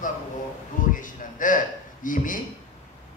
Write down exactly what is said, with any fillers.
누워 계시는데 이미